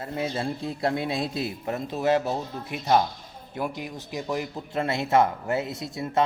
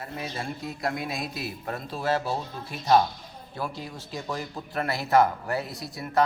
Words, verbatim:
घर में धन की कमी नहीं थी, परंतु वह बहुत दुखी था क्योंकि उसके कोई पुत्र नहीं था। वह इसी चिंता